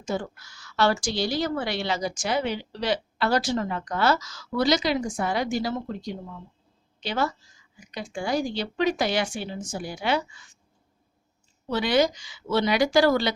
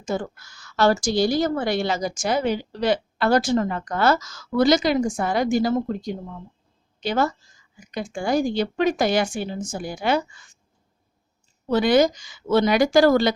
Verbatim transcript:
தரும். அவற்றை எளிய முறையில் அகற்ற அகற்றணும்னாக்கா உருளைக்கிழங்கு சாரை தினமும் குடிக்கணுமாமா. ஓகேவா? அதுக்கடுத்ததா இது எப்படி தயார் செய்யணும்னு சொல்லிடுறேன். ஒரு ஒரு நடுத்தர உருளை